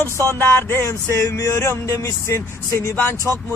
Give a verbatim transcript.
Son derdin sevmiyorum demişsin. Seni ben çok mu